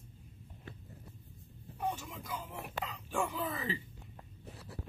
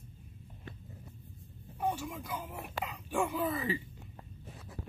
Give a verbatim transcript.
Ultimate combo. Activate.